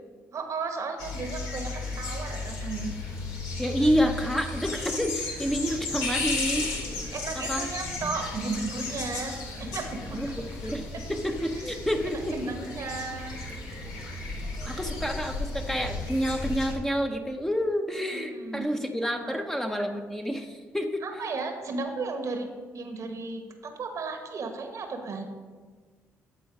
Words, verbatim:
Heeh, soalnya dia kebanyakan ketawa ya rasanya. Ya iya kak, itu kan ininya udah manis. Enak apa? Tok, bumbunya. Enak-enaknya. Aku suka kak, aku suka kayak kenyal-kenyal-kenyal gitu. Uh. Aduh, jadi lapar malah malam ini nih. Apa ya? Sedang tuh yang dari yang dari apa apalagi ya? Kayaknya ada bahan